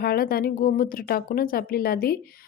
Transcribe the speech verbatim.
हळद आणि गोमूत्र टाकूनच आपली लादी